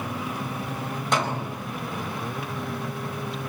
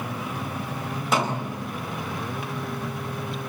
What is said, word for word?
(no speech)